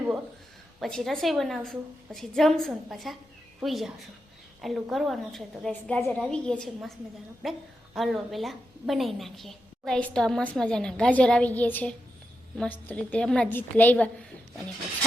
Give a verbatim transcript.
પછી રસોઈ બનાવશું, પછી જમશું ને પાછા સૂઈ જાવશું. એટલું કરવાનું છે. તો ગાઈસ ગાજર આવી ગયા છે મસ્ત મજાનો, આપણે હલવો પહેલાં બનાવી નાખીએ. ગાઈસ તો આ મસ્ત મજાના ગાજર આવી ગયા છે મસ્ત રીતે, હમણાં જીત લાવ્યા અને